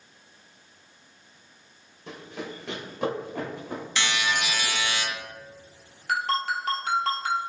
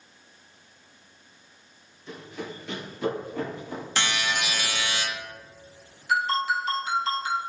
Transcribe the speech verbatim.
(no speech)